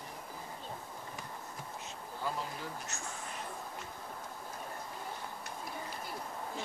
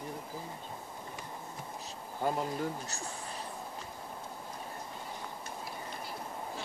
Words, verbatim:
Hamam dönmüş.